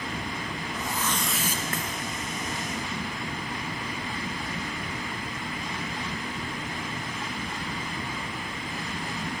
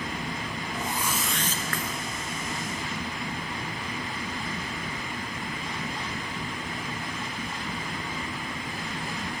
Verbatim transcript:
(no speech)